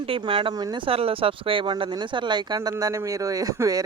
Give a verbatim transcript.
madam ఎన్నిసార్లు subscribe అంటుంది, ఎన్నిసార్లు లైక్ అంటుందని మీరు వేరే